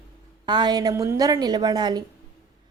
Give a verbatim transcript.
ఆయన ముందర నిలబడాలి.